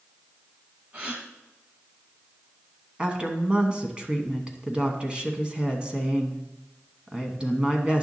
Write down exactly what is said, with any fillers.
After months of treatment, the doctor shook his head, saying, "I have done my best.